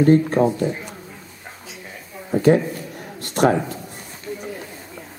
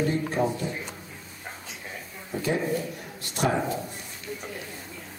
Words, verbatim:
credit counter. Okay? Strike.